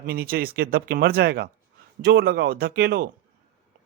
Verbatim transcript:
आदमी नीचे इसके दब के मर जाएगा। जोर लगाओ, धकेलो।